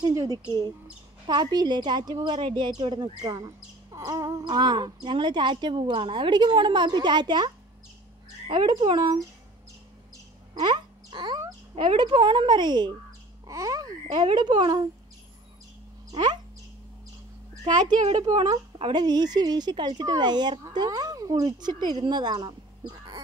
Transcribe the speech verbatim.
ചോദിക്കേ പാപ്പിയില്ലേ ടാറ്റ പോകാൻ റെഡി ആയിട്ട് ഇവിടെ നിൽക്കുകയാണ്. ആ ഞങ്ങൾ ടാറ്റ പോവുകയാണ്. എവിടേക്ക് പോകണം പാപ്പി? ടാറ്റ എവിടെ പോണോ? ഏ എവിടെ പോണം പറയേ? എവിടെ പോണം? ഏ ടാറ്റ എവിടെ പോണം? അവിടെ വീശി വീശി കളിച്ചിട്ട് വിയർത്ത് കുളിച്ചിട്ടിരുന്നതാണ്.